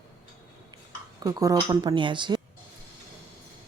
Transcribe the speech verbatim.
Cooker open பண்ணியாச்சு.